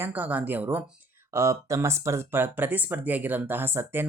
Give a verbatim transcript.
ಪ್ರಿಯಾಂಕಾ ಗಾಂಧಿ ಅವರು ತಮ್ಮ ಸ್ಪರ್ ಪ್ರತಿಸ್ಪರ್ಧಿಯಾಗಿರುವಂತಹ ಸತ್ಯೇನ್